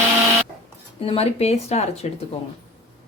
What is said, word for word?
இந்த மாதிரி பேஸ்ட்டாக அரைச்சி எடுத்துக்கோங்க.